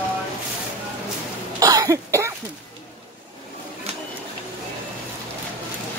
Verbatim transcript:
(no speech)